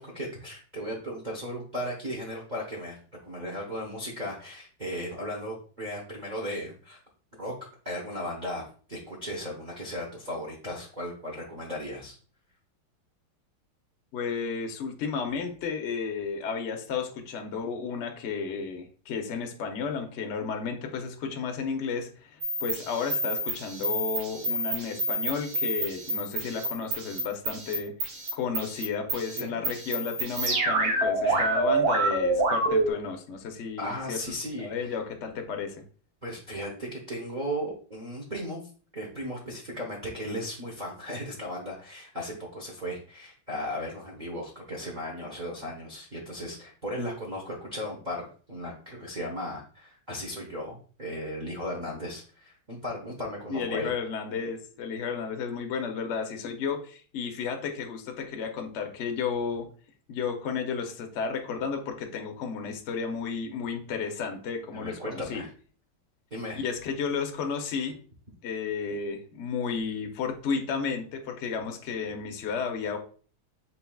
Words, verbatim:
Ok, te voy a preguntar sobre un par aquí de géneros para que me recomiendes algo de música. Eh, hablando pri- primero de rock, ¿hay alguna banda que escuches, alguna que sea tus favoritas? ¿Cuál, cuál recomendarías? Pues últimamente eh, había estado escuchando una que, que es en español, aunque normalmente pues escucho más en inglés, pues ahora estaba escuchando una en español que no sé si la conoces, es bastante conocida pues en la región latinoamericana y pues esta banda es Cuarteto de Nos, no sé si, Ah, si has sí, escuchado sí. de ella o qué tal te parece. Pues fíjate que tengo un primo, que es primo específicamente, que él es muy fan de esta banda. Hace poco se fue a verlos en vivo, creo que hace un año, hace dos años. Y entonces, por él la conozco, he escuchado un par, una creo que se llama Así Soy Yo, eh, el hijo de Hernández. Un par, un par me Y el conozco hijo de ahí. Hernández, el hijo de Hernández es muy bueno, es verdad, así soy yo. Y fíjate que justo te quería contar que yo, yo con ellos los estaba recordando porque tengo como una historia muy, muy interesante de A cómo ver, los cuéntame, conocí. Y dime. es que yo los conocí eh, muy fortuitamente porque digamos que en mi ciudad había